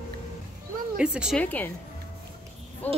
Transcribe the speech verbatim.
It's a chicken.